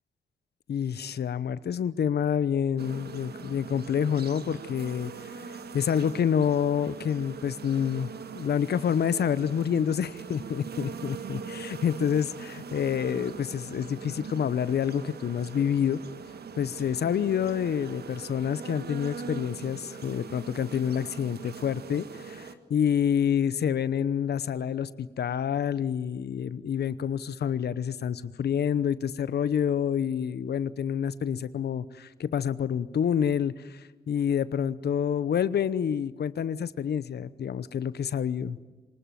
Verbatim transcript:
Y la muerte es un tema bien, bien, bien complejo, ¿no? Porque es algo que no, que pues mm, la única forma de saberlo es muriéndose. Entonces, eh, pues es, es difícil como hablar de algo que tú no has vivido. Pues he sabido de, de personas que han tenido experiencias, eh, de pronto que han tenido un accidente fuerte y se ven en la sala del hospital y, y ven cómo sus familiares están sufriendo y todo este rollo y bueno, tienen una experiencia como que pasan por un túnel y de pronto vuelven y cuentan esa experiencia, digamos que es lo que he sabido.